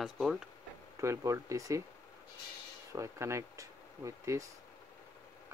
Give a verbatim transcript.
volt, twelve volt D C. So I connect with this